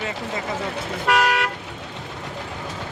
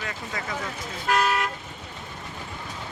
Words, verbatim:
এখন দেখা যাচ্ছে।